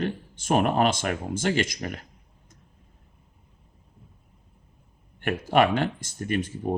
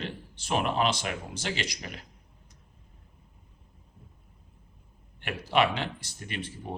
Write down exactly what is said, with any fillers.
Sonra ana sayfamıza geçmeli. Evet, aynen istediğimiz gibi oldu.